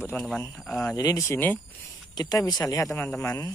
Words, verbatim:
teman-teman. Uh, jadi di sini kita bisa lihat teman-teman